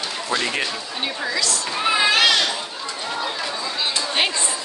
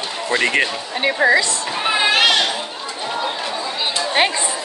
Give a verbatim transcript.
What are you getting? A new purse. Thanks.